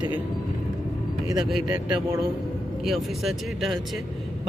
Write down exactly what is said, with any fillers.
থেকে এই দেখো এটা একটা বড় কি অফিস আছে, এটা হচ্ছে